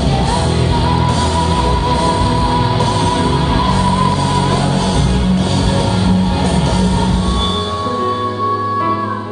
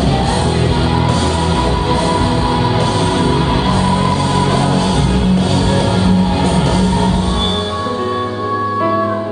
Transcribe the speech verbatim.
(no speech)